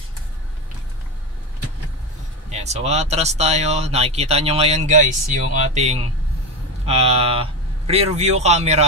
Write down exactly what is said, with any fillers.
Ayan, so atras tayo. Nakikita nyo ngayon guys yung ating uh, rear view camera